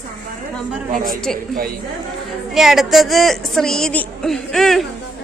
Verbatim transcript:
Next ഇനി അടുത്തത് ശ്രീതി.